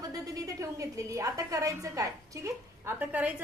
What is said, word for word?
पद्धतीने इथे ठेवून घेतलेली. आता करायचं काय? ठीक आहे, आता करायचं